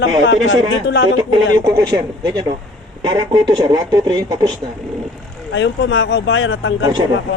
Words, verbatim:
Oh, ito na sir, dito lamang po yan. Yung sir, ganyan o. Parang kuto sir, one, two, three, tapos na. Ayun po mga kaubayan, natanggal po mga